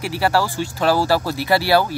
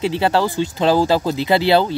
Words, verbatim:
के दिखाता हूँ, स्विच थोड़ा बहुत आपको दिखा दिया हूँ।